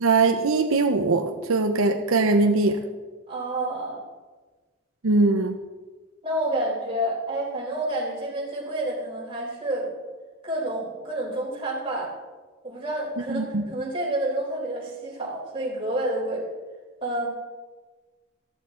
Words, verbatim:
呃，一比五就给跟人民币。哦，嗯，那我感觉，哎，反正我感觉这边最贵的可能还是各种各种中餐吧。我不知道，可能可能这边的中餐比较稀少，所以格外的贵。嗯，